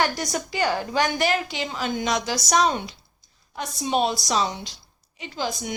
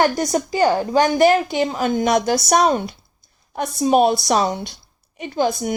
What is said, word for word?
had disappeared when there came another sound, a small sound. It was